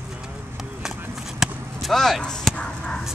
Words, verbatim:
Nice.